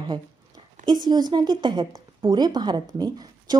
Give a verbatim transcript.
है। इस योजना के तहत पूरे भारत में